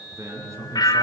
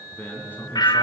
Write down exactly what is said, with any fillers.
Then something